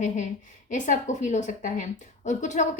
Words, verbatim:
रहे हैं, ऐसा आपको फील हो सकता है। और कुछ लोगों